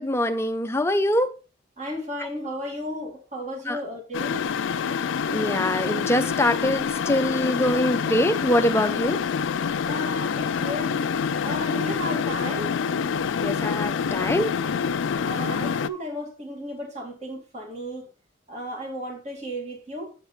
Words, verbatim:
Good morning. How are you? I'm fine. How are you? How was Uh, your uh, day? yeah, it just started, still going great. What about you? Uh, it's good. Uh, do you have time? Yes, I have time. Uh, I think I was thinking about something funny. Uh, I want to share with you.